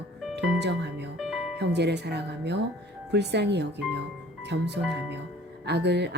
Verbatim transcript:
동정하며 형제를 사랑하며 불쌍히 여기며 겸손하며 악을